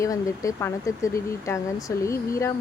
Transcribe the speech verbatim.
வந்துட்டு பணத்தை திருடிட்டாங்கன்னு சொல்லி வீரா